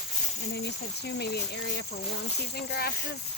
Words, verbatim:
And then you said too, maybe an area for warm season grasses.